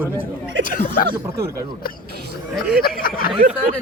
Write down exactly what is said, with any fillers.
പ്രത്യേക ഒരു കഴിവുണ്ട്.